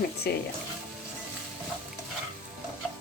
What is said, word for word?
Mix ചെയ്യാം.